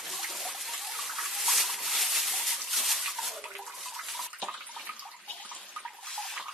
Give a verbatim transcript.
(no speech)